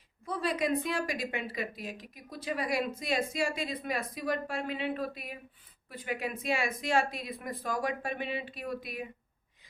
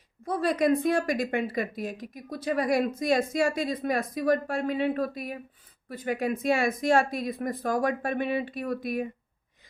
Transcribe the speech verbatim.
वो वैकेंसियाँ पे डिपेंड करती है, क्योंकि कुछ वैकेंसी ऐसी आती है जिसमें अस्सी वर्ड पर मिनट होती है, कुछ वैकेंसियाँ ऐसी आती है जिसमें सौ वर्ड पर मिनट की होती है।